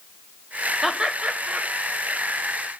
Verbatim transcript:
(no speech)